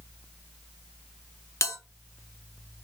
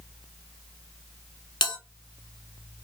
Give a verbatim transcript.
(no speech)